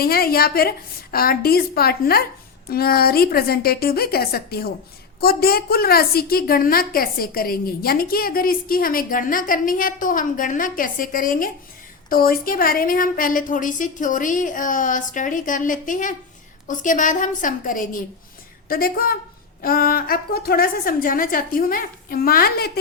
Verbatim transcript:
हैं, या फिर डीज पार्टनर रिप्रेजेंटेटिव भी कह सकते हो। को दे कुल राशि की गणना कैसे करेंगे, यानी कि अगर इसकी हमें गणना करनी है तो हम गणना कैसे करेंगे, तो इसके बारे में हम पहले थोड़ी सी थ्योरी स्टडी कर लेते हैं, उसके बाद हम सम करेंगे। तो देखो आ, आपको थोड़ा सा समझाना चाहती हूँ मैं। मान लेते